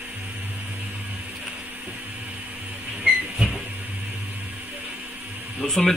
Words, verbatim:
दो सौ में